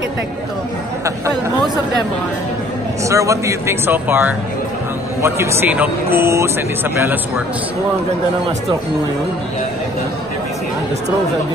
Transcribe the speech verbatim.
Well, most of them are. Sir, what do you think so far? Um, what you've seen of Koos and Isabella's works? Oh, ang ganda ng stroke mo ngayon. The strokes are